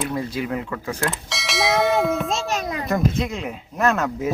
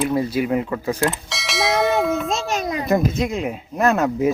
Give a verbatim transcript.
ঝিলমিল ঝিলমিল করতেছে। তুমি ভিজে গেলে না না